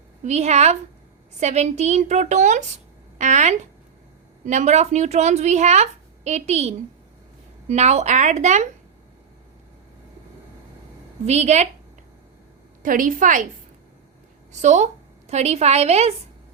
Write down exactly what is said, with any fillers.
we have seventeen protons and number of neutrons we have eighteen. Now add them. We get thirty-five. So thirty-five is